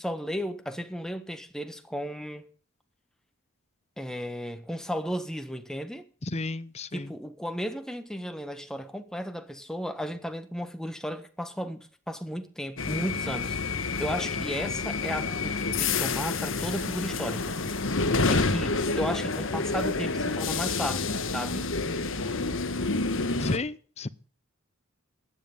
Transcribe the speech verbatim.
só lê, o- a gente não lê o texto deles com, é, com saudosismo, entende? Sim, sim. Tipo, o, co- mesmo que a gente esteja lendo a história completa da pessoa, a gente tá lendo como uma figura histórica que passou, que passou muito tempo, muitos anos. Eu acho que essa é a atitude que a gente tem que tomar para toda figura histórica. E eu acho que com o passar do tempo se torna mais fácil, sabe? Sim, sim.